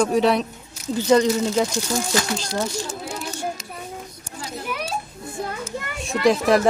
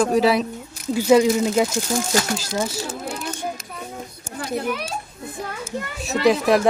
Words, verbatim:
Çok ürün, güzel ürünü gerçekten seçmişler. Şu defterler